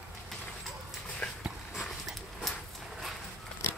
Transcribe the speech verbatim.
(no speech)